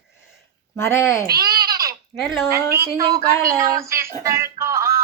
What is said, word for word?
Mare. Hello, sinyong pala. Hello, sister ko.